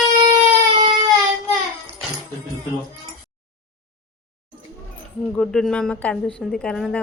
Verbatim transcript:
ଗୁଡୁନ ମାମା କାନ୍ଦୁଛନ୍ତି କାରଣ